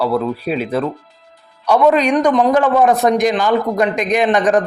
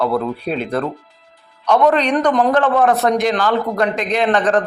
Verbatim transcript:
ಅವರು ಹೇಳಿದರು. ಅವರು ಇಂದು ಮಂಗಳವಾರ ಸಂಜೆ ನಾಲ್ಕು ಗಂಟೆಗೆ ನಗರದ